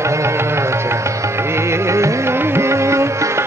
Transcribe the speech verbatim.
जाए।